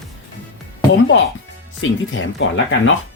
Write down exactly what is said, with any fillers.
ผมบอกสิ่งที่แถมก่อนละกันเนาะ